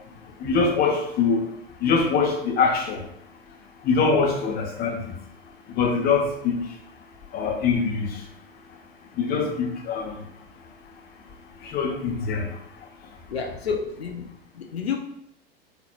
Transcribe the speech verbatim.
You just watch to you just watch the action. You don't watch to understand it because they don't speak uh, English. They just speak um, pure Indian. Yeah. So did, did you?